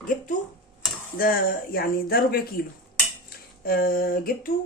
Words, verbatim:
جبته ده يعني ده ربع كيلو. آه جبته